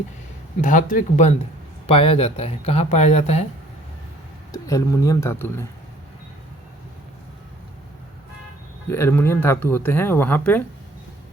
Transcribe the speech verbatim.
धात्विक बंध पाया जाता है। कहाँ पाया जाता है? तो एल्युमिनियम धातु में। जो एल्युमिनियम धातु होते हैं वहाँ पे